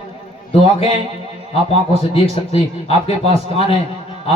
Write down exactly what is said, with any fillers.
दो आंखें आप आंखों से देख सकते, आपके पास कान है